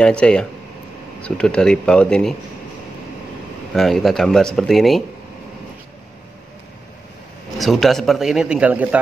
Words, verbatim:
aja ya sudut dari baut ini. Nah, kita gambar seperti ini. Sudah seperti ini, tinggal kita